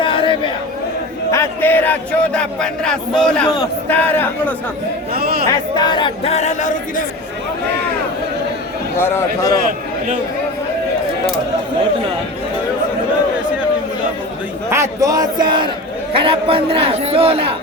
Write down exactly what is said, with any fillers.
तेरह चौदह पंद्रह सोलह सतारह सतारह अठारह अठारह अठारह हा दो हजार खरा पंद्रह सोलह